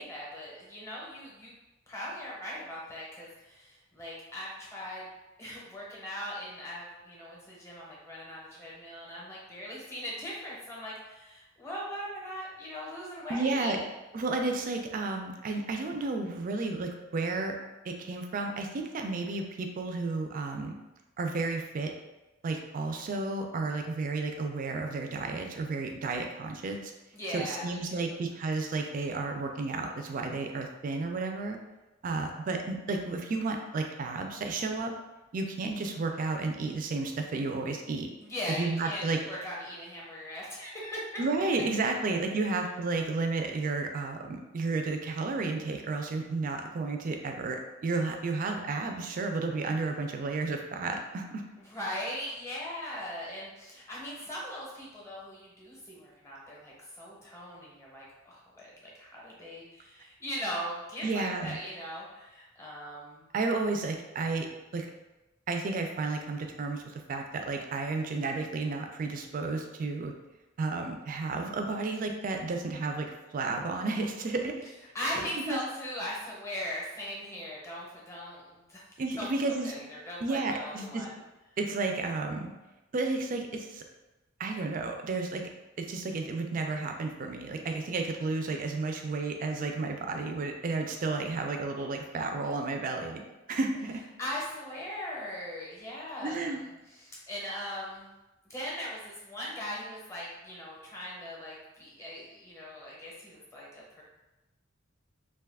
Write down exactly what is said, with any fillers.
that, but you know, you you probably are right about that because like I've tried working out and I, you know, went to the gym. I'm like running on the treadmill and I'm like barely seeing a difference. I'm like, well, why am I not, you know, losing weight? Yeah, well, and it's like, um, I I don't know really, like, where it came from. I think that maybe people who, um, are very fit, like, also are, like, very, like, aware of their diets or very diet conscious. So it Yeah. seems like because, like, they are working out is why they are thin or whatever. Uh, but, like, if you want, like, abs that show up, you can't just work out and eat the same stuff that you always eat. Like, Yeah, you you have to, can't like work out and eat a hamburger after. Right, exactly, like, you have to, like, limit your, um, your the calorie intake or else you're not going to ever you'll ha you have abs, sure, but it'll be under a bunch of layers of fat. Right? Yeah, and I mean, some of those people though who you do see working out, they're like so toned and you're like, "Oh, what like how did they, you know, get like Yeah. that?" You know? Um I've always, like I like, I think I've finally come to terms with the fact that, like, I am genetically not predisposed to, um, have a body like that doesn't have, like, flab on it. I think so too, I swear, same here. Don't f don't It's don't because feel it's that either. Don't like the yeah, only it's just one. it's like, um but it's like it's I don't know, there's like it's just like it it would never happen for me, like, I think I could lose, like, as much weight as, like, my body would and I'd still, like, have, like, a little, like, fat roll on my belly. I swear, yeah, and and, um, then there was this one guy who was, like, you know, trying to, like, be a you know, I guess he was, like, a per